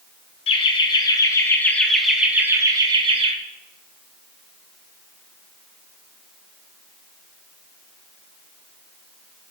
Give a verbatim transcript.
(no speech)